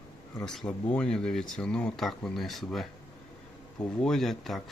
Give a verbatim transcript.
розслаблені, дивіться, ну так вони себе поводять, так